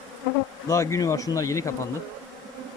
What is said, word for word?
Daha günü var. Şunlar yeni kapandı.